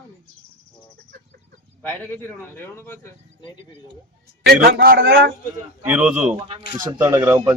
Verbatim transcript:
ఈరోజు కిషన్ తాండ గ్రామ పంచాయతీ